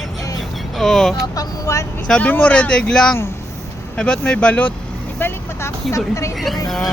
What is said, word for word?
Oo. Oh, pang one week. Sabi mo red egg lang. Ay ba't may balot? Ibalik mo tapos sa tray na